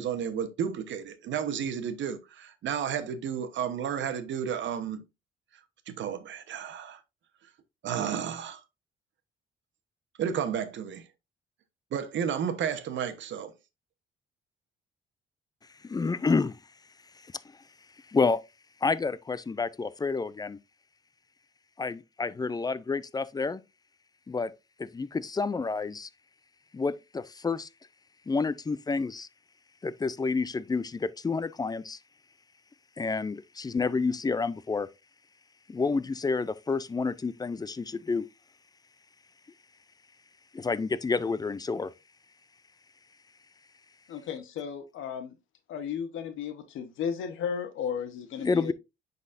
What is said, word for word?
on there was duplicated, and that was easy to do. Now I have to do um learn how to do the um what you call it, man. Uh, it'll come back to me. But you know, I'm gonna pass the mic. So, well, I got a question back to Alfredo again. I I heard a lot of great stuff there, but if you could summarize what the first one or two things that this lady should do. She's got two hundred clients and she's never used C R M before. What would you say are the first one or two things that she should do if I can get together with her and show her? Okay, so um, are you going to be able to visit her, or is it going to be... It'll be